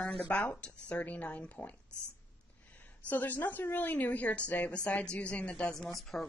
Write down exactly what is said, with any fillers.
earned about thirty-nine points. So there's nothing really new here today besides using the Desmos program.